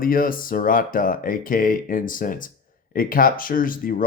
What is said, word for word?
Serrata, aka incense. It captures the